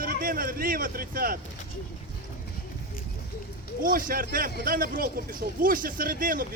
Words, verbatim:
Середина, вліво тридцять. Вуще, Артем, куди на бровку пішов? Вуще середину.